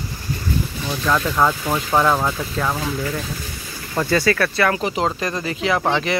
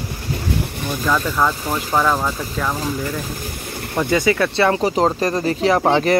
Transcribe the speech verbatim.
और जहाँ तक हाथ पहुँच पा रहा है वहाँ तक के आम हम ले रहे हैं। और जैसे कच्चे आम को तोड़ते हैं तो देखिए आप आगे